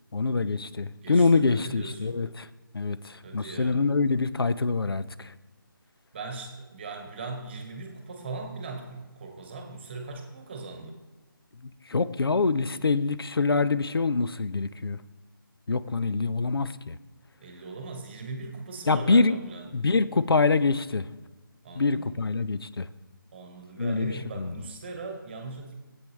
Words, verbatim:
Onu da geçti. Dün onu Geçti mi geçti işte. diyorsun? Evet. Evet. Hadi Muslera'nın ya. öyle bir title'ı var artık. Ben ş- yani Bülent yirmi bir kupa falan Bülent Korkmaz abi. Muslera kaç kupa kazandı? Yok ya, o liste elli küsürlerde bir şey olması gerekiyor. Yok lan, elli olamaz ki. elli olamaz. yirmi bir kupası var Ya galiba bir Bülent'in. bir kupayla geçti. Bir Anladım. kupayla geçti. Anladım. Ya Öyle bir evet şey bak oldu. Muslera yanlış hatırlamıyorum.